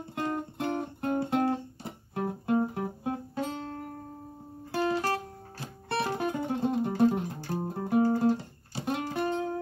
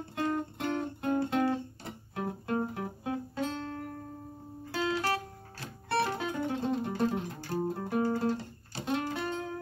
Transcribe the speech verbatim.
(no speech)